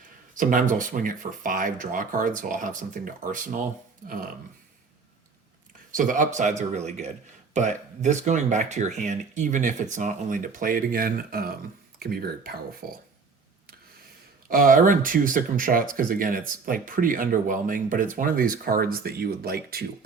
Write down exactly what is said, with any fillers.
Sometimes I'll swing it for five draw cards, so I'll have something to arsenal. Um, so the upsides are really good. But this going back to your hand, even if it's not only to play it again, um, can be very powerful. Uh, I run two Sic 'Em Shots because, again, it's like pretty underwhelming, but it's one of these cards that you would like to